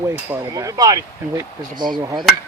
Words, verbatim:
way farther back. Move the body. And wait, does the ball go harder?